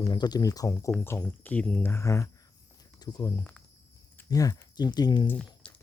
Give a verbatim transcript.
มันก็จะมีของกงของกินนะฮะทุกคนเนี่ยจริง